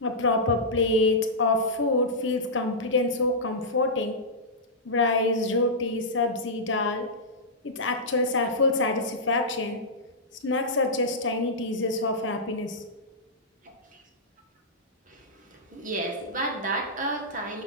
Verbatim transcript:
A proper plate of food feels complete and so comforting. Rice, roti, sabzi, dal. It's actual sa- full satisfaction. Snacks are just tiny teasers of happiness. Yes, but that uh, tiny